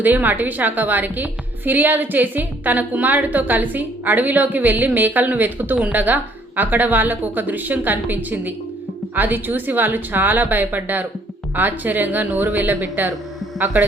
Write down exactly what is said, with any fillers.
ఉదయం అటవీ శాఖ వారికి ఫిర్యాదు చేసి తన కుమారుడితో కలిసి అడవిలోకి వెళ్లి మేకలను వెతుకుతూ ఉండగా అక్కడ వాళ్లకు ఒక దృశ్యం కనిపించింది. అది చూసి వాళ్ళు చాలా భయపడ్డారు. ఆశ్చర్యంగా నోరు వెళ్ళబెట్టారు. అక్కడ